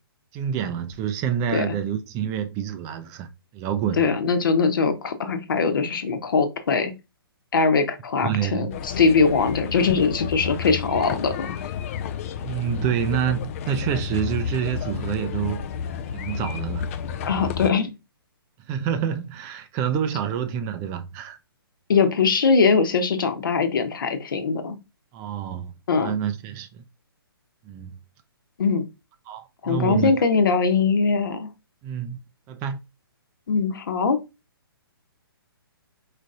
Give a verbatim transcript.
经典了，就是现在的对流行音乐鼻祖了，这算摇滚。对啊，那就那就还还有就是什么 Coldplay、Eric 对，Clapton、Stevie Wonder，这这这这都是非常老的了。嗯，对，那那确实就是这些组合也都挺早的了，啊，对，可能都是小时候听的，对吧？也不是，也有些是长大一点才听的。哦，那嗯那确实，嗯，嗯，很高兴那我们，跟你聊音乐。嗯，拜拜。嗯，好。